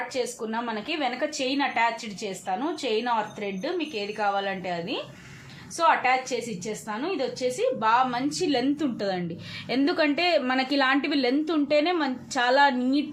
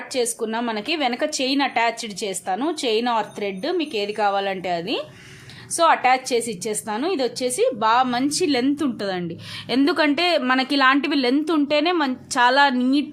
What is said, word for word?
చేసుకున్నా మనకి వెనక చైన్ అటాచ్డ్ చేస్తాను, చైన్ ఆర్ థ్రెడ్ మీకు ఏది కావాలంటే అది. సో అటాచ్ చేసి ఇచ్చేస్తాను. ఇది వచ్చేసి బాగా మంచి లెంత్ ఉంటుందండి, ఎందుకంటే మనకి ఇలాంటివి లెంత్ ఉంటేనే మన చాలా నీట్